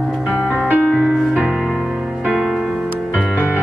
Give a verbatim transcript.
(no speech)